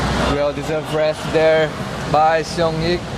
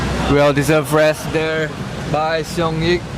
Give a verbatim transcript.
Well deserved rest there by Seong-ik.